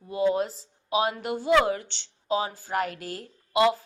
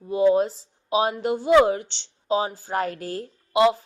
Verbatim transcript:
was on the verge on Friday of